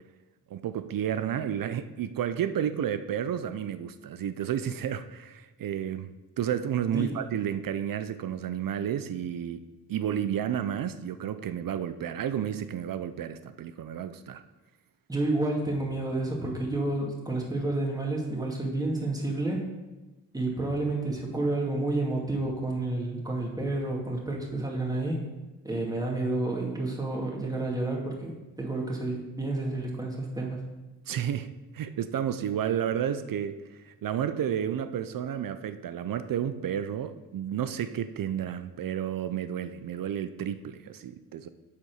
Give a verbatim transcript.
un poco tierna, y, la- y cualquier película de perros a mí me gusta, si te soy sincero. Eh, tú sabes, uno es muy Sí, fácil de encariñarse con los animales y, y boliviana más, yo creo que me va a golpear. Algo me dice que me va a golpear esta película, me va a gustar. yo igual tengo miedo de eso porque yo con las películas de animales igual soy bien sensible y probablemente si ocurre algo muy emotivo con el, con el perro o con los perros que salgan ahí, eh, me da miedo incluso llegar a llorar porque te juro que soy bien sensible con esos temas. Sí, estamos igual. La verdad es que la muerte de una persona me afecta. La muerte de un perro, no sé qué tendrán, pero me duele, me duele el triple, así. te so-